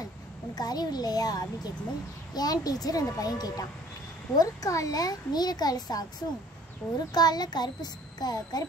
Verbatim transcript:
உனக்கு அறிவு இல்லையா அப்படின்னு கேட்கும்போது ஏன் டீச்சர் அந்த பையன் கேட்டான். ஒரு காலில் நீல கலர் சாக்ஸும் ஒரு காலில் கருப்பு க கருப்பு